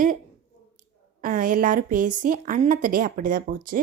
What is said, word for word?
எல்லாரும் பேசி அன்னத்து டே அப்படி தான் போச்சு.